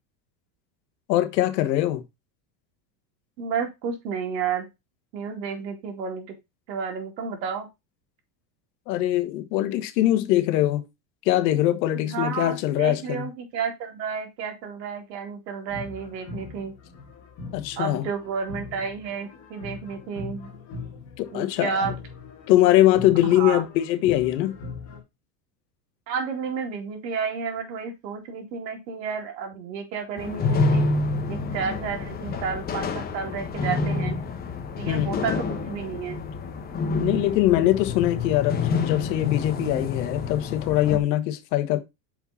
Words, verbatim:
और क्या कर रहे हो? बस कुछ नहीं यार। न्यूज़ देख रही थी पॉलिटिक्स के बारे में। तुम बताओ। अरे, पॉलिटिक्स की न्यूज़ देख रहे हो? क्या देख रहे हो? पॉलिटिक्स में क्या हाँ, चल रहा है देख रही आजकल? हूँ कि क्या चल रहा है, क्या चल रहा है, क्या नहीं चल रहा है, यही देख रही थी। अच्छा। अब जो गवर्नमेंट आई है इसकी देख रही थी तो कि अच्छा, क्या। तुम्हारे वहां तो दिल्ली में अब हाँ। बीजेपी आई है ना? हाँ, दिल्ली में बीजेपी आई है, बट वही सोच रही थी मैं कि यार अब ये क्या करेंगे, क्योंकि ये चार चार इतने साल पाँच पाँच साल रह के जाते हैं तो ये होता तो हम्म। कुछ भी नहीं है। नहीं, लेकिन मैंने तो सुना है कि यार अब जब से ये बीजेपी आई है तब से थोड़ा यमुना की सफाई का